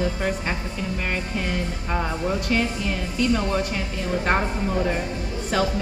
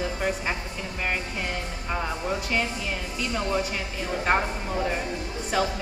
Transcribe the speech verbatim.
The first African American uh, world champion, female world champion without a promoter, self-made.